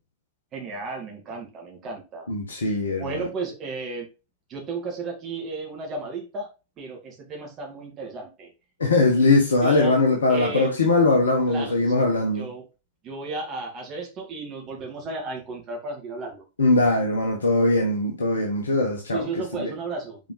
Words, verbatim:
Genial, me encanta, me encanta. Sí, Bueno, hermano. pues eh, yo tengo que hacer aquí eh, una llamadita, pero este tema está muy interesante. Listo, Yo dale, voy a, hermano. Para la eh, próxima lo hablamos, lo claro que seguimos sí, hablando. yo, yo voy a, a hacer esto y nos volvemos a, a encontrar para seguir hablando. Dale, hermano, todo bien, todo bien. Muchas gracias, chao, que Juicioso estés pues, un bien. abrazo.